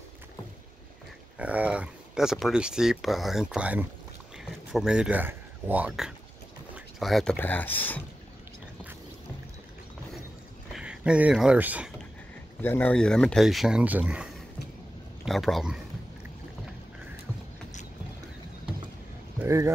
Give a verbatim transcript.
Uh, that's a pretty steep uh, incline for me to walk, so I have to pass. I mean, you know, there's, you gotta know your limitations, and not a problem. There you go.